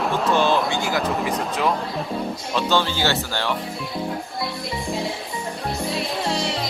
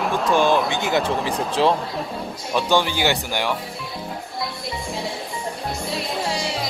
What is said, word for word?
부터 위기가 조금 있었죠? 어떤 위기가 있었나요?